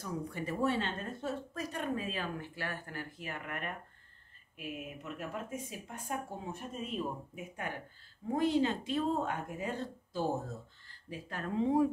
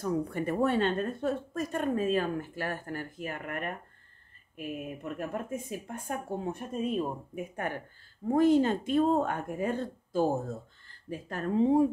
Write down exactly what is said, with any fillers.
son gente buena, puede estar medio mezclada esta energía rara, eh, porque aparte se pasa, como ya te digo, de estar muy inactivo a querer todo, de estar muy